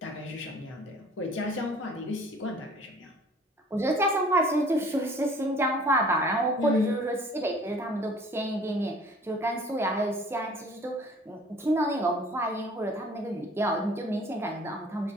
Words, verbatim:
大概是什么样的呀？或者家乡话的一个习惯大概什么样？我觉得家乡话其实就说是新疆话吧，然后或者就是说嗯。西北，其实他们都偏一点点，就是甘肃呀，还有西安，其实都你你听到那个话音或者他们那个语调，你就明显感觉到，啊，他们是